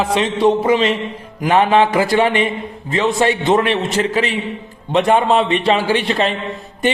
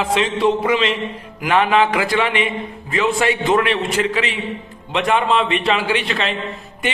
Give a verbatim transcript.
સંયુક્ત ઉપક્રમે નાના કરચલાને વ્યવસાયિક ધોરણે ઉછેર કરી બજારમાં વેચાણ કરી શકાય તે